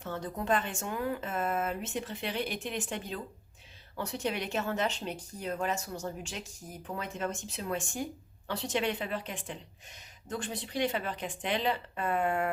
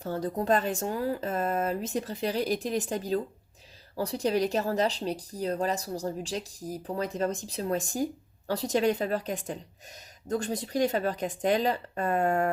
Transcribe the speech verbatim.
enfin de comparaison. Euh, lui, ses préférés étaient les Stabilo. Ensuite, il y avait les Caran d'Ache, mais qui euh, voilà, sont dans un budget qui, pour moi, n'était pas possible ce mois-ci. Ensuite, il y avait les Faber-Castell. Donc, je me suis pris les Faber-Castell. Euh,